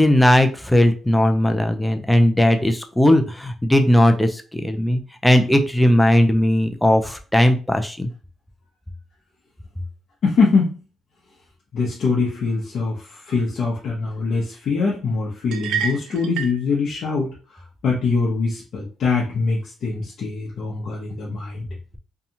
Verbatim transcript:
The night felt normal again, and that school did not scare me, and it reminded me of time passing. The story feels soft, feels softer now. Less fear, more feeling. Those stories usually shout, but your whisper that makes them stay longer in the mind.